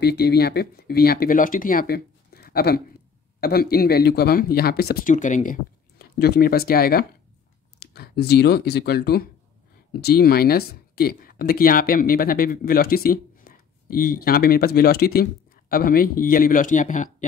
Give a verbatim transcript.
पे के वी यहाँ पे वी यहाँ पे वेलोसिटी थी यहाँ पे। अब हम अब हम इन वैल्यू को अब हम यहाँ पे सब्स्टिट्यूट करेंगे, जो कि मेरे पास क्या आएगा, zero is equal to ji minus के। अब देखिए यहाँ पे मेरे पास यहाँ पे वेलोसिटी थी, यहाँ पे मेरे पास वेलोसिटी थी। अब हमें ये वाली वेलोसिटी यहाँ पे